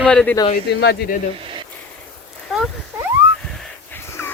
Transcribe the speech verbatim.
মারে দিলাম আমি, তুমি মাঝিরে দাও।